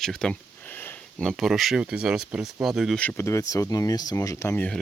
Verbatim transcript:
там напорошив, то зараз перескладую, йду ще подивитися одне місце, може там є гриби.